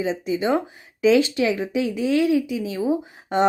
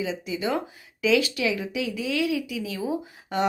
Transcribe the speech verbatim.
ಇರುತ್ತೆ, ಇದು ಟೇಸ್ಟಿಯಾಗಿರುತ್ತೆ. ಇದೇ ರೀತಿ ನೀವು